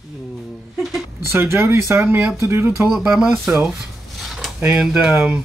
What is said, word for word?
Mm. So Jody signed me up to do the toilet by myself, and um,